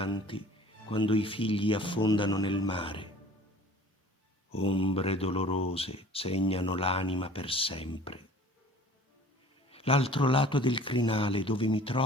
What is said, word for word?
quando i figli affondano nel mare. Ombre dolorose segnano l'anima per sempre. L'altro lato del crinale dove mi trovo